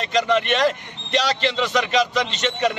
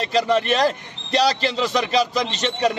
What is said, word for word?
करणारी आहे त्या केंद्र सरकारचा निषेध करण्यात